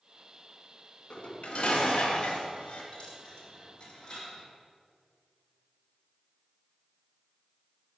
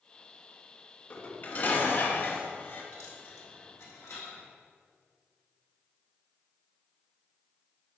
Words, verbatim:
(no speech)